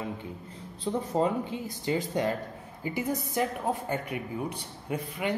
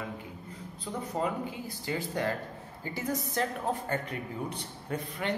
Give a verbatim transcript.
foreign key. So the foreign key states that it is a set of attributes referenced